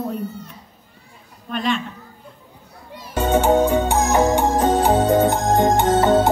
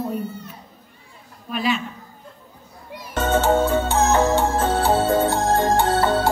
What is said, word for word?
Ôi, hoa lạc.